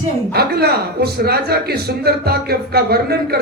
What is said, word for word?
अगला उस राजा की सुंदरता के का वर्णन कर